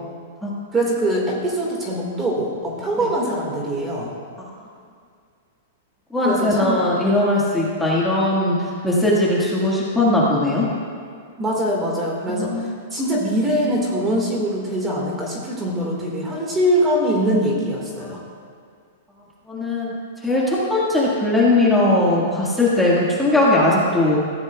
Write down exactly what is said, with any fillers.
어. 그래서 그 에피소드 제목도 어, 평범한 사람들이에요. 누구한테나 일어날 수 있다 이런 메시지를 주고 싶었나 보네요. 맞아요, 맞아요. 그래서 진짜 미래에는 저런 식으로 되지 않을까 싶을 정도로 되게 현실감이 있는 얘기였어요. 저는 제일 첫 번째 블랙미러 봤을 때 그 충격이 아직도